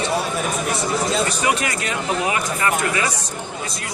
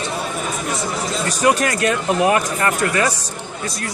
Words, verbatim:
You still can't get a lock after this. This usually